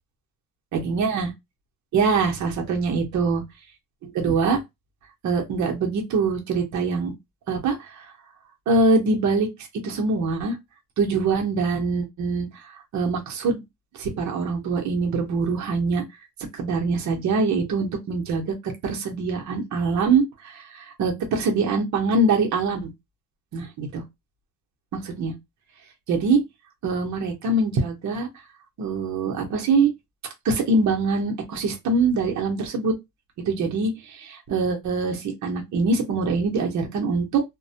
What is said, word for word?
rankingnya. Ya, salah satunya itu. Yang kedua, eh, nggak begitu cerita yang apa eh, di balik itu semua tujuan dan eh, maksud si para orang tua ini berburu hanya sekedarnya saja, yaitu untuk menjaga ketersediaan alam, eh, ketersediaan pangan dari alam. Nah, gitu maksudnya. Jadi eh, mereka menjaga eh, apa sih keseimbangan ekosistem dari alam tersebut gitu. Jadi eh, si anak ini, si pemuda ini diajarkan untuk